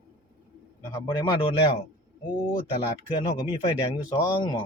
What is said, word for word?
นะครับบ่ได้มาโดนแล้วโอ้ตลาดเขื่อนเฮาก็มีไฟแดงอยู่สองหม้อง